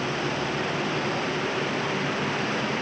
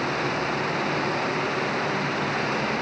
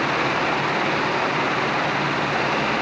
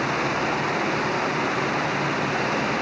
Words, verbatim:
(no speech)